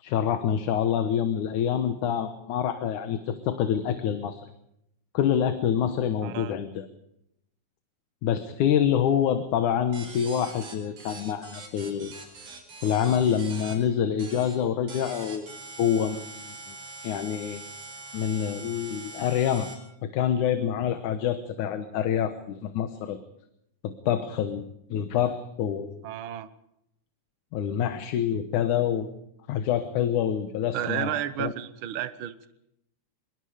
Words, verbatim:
تشرفنا إن شاء الله بيوم من الأيام. أنت ما راح يعني تفتقد الأكل المصري، كل الأكل المصري موجود مم. عندنا. بس في اللي هو طبعا في واحد كان معنا في في العمل لما نزل إجازة ورجع، وهو من يعني من الأرياف، فكان جايب معاه الحاجات تبع الأرياف اللي من مصر: الطبخ، البط اه. والمحشي وكذا، وحاجات حلوة. وجلسنا ايه رأيك بقى في ال- في الأكل